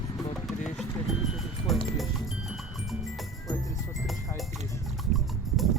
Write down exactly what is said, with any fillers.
বত্রিশ, তেত্রিশ, চৌত্রিশ, পঁয়ত্রিশ, পঁয়ত্রিশ, ছত্রিশ, সাঁইত্রিশ,